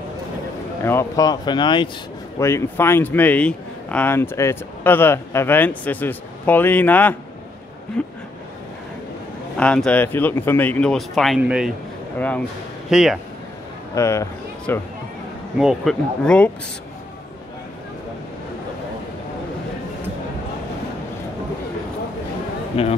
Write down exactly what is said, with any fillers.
You know, Park for Night, where you can find me and at other events. This is Paulina. And uh, if you're looking for me, you can always find me around here. Uh, so, more equipment, ropes. Yeah.